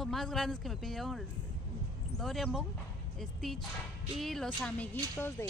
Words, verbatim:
Los más grandes que me pidieron Doraemon, Stitch y los amiguitos de